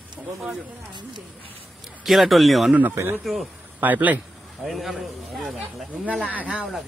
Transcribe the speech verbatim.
केलाई टोल्ने हो भन्नु न पहिला पाइपलाई